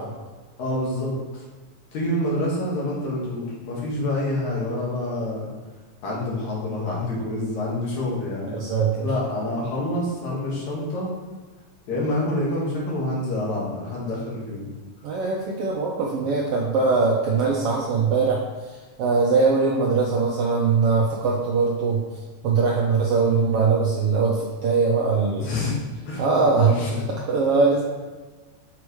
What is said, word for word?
اه بالظبط. تيجي من المدرسة زي ما انت بتقول مفيش بقى أي حاجة، ولا بقى عندي محاضرة عندي كويز عندي شغل يا يعني. ساتر. لا أنا هخلص هرمي الشنطة، يا إما هاكل يا إما مش هاكل وهنزل ألعب لحد آخر اليوم. آه، في كده مواقف إن هي كانت بقى كان لسه حاصل امبارح. آه، زي أول يوم مدرسة مثلا، آه، افتكرت برضه كنت رايح المدرسة أول يوم بقى لابس الأول في البداية بقى ال... آه.